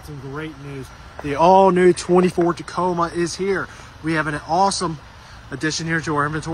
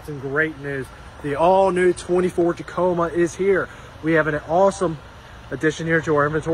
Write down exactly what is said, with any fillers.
Some great news. The all new twenty-four Tacoma is here. We have an awesome addition here to our inventory.